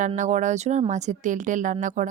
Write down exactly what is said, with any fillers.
রান্না করা হয়েছিল আর মাছের তেল টেল রান্না করা